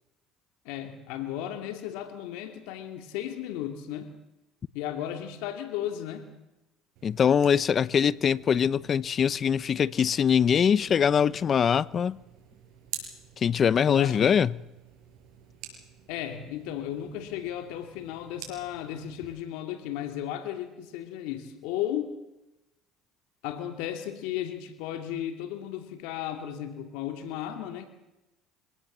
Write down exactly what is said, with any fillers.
É, agora, nesse exato momento, está em seis minutos, né? E agora a gente está de doze, né? Então, esse, aquele tempo ali no cantinho significa que se ninguém chegar na última arma, quem tiver mais longe Já. ganha? É, então, eu nunca cheguei até o final dessa, desse estilo de modo aqui, mas eu acredito que seja isso. Ou acontece que a gente pode, todo mundo ficar, por exemplo, com a última arma, né?